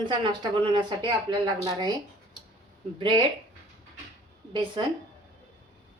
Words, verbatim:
चा नाश्ता बनवण्यासाठी आपल्याला लागणार आहे ब्रेड, बेसन,